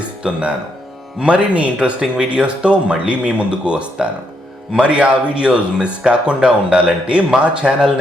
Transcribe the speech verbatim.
ఇస్తున్నాను. మరిన్ని ఇంట్రెస్టింగ్ వీడియోస్తో మళ్ళీ మీ ముందుకు వస్తాను. మరి ఆ వీడియోస్ మిస్ కాకుండా ఉండాలంటే మా ఛానల్ని